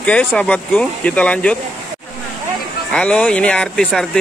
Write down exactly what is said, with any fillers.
Oke sahabatku, kita lanjut. Halo, ini artis-artis